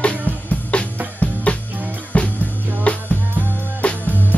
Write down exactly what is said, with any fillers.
(no speech)